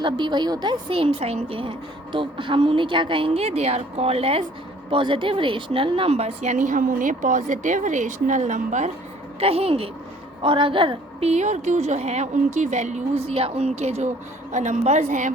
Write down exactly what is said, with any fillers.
मतलब भी वही होता है, सेम साइन के हैं, तो हम उन्हें क्या कहेंगे, they are called as positive rational numbers, यानी हम उन्हें पॉजिटिव रेशनल नंबर कहेंगे। और अगर पी और क्यू जो है उनकी वैल्यूज़ या उनके जो नंबर्स हैं